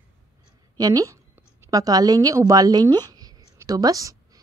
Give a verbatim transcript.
यानी पका लेंगे, उबाल लेंगे तो बस